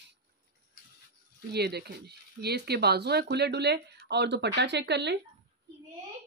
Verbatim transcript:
ये देखें जी, ये इसके बाजू है खुले डुले। और दुपट्टा चेक कर लें,